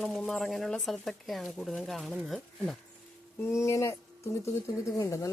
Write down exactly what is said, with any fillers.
മൂന്നാർ അങ്ങനെയുള്ള സ്ഥലത്തൊക്കെയാണ് കൂടുതലും കാണുന്നത്. കണ്ടോ ഇങ്ങനെ തുങ്ങി തുങ്ങി തുങ്ങി തുങ്ങി ഉണ്ട്. നല്ല